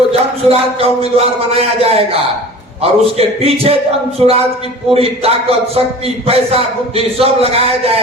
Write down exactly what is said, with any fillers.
जन सुराज का उम्मीदवार बनाया जाएगा और उसके पीछे जन सुराज की पूरी ताकत, शक्ति, पैसा, बुद्धि सब लगाया जाएगा।